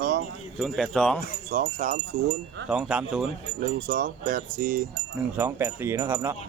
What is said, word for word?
ศูนย์แปดสองสองสามศูนย์สองสามศูนย์หนึ่งสองแปดสี่หนึ่งสองแปดสี่นะครับเนาะ